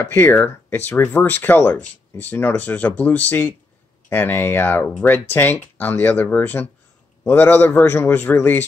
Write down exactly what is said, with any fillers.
up here, it's reverse colors. You see, notice there's a blue seat and a uh, red tank on the other version. Well, that other version was released